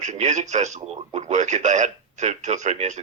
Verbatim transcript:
music festival would work if they had two, two or three music